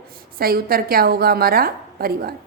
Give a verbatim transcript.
सही उत्तर क्या होगा हमारा? परिवार।